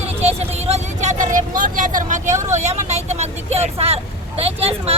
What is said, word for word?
చేసాడు, ఈ రోజు ఇది చేస్తారు, రేపు మోర్ చేస్తారు. మాకెవరు ఏమన్నా అయితే మాకు దిక్కేవారు సార్. దయచేసి మా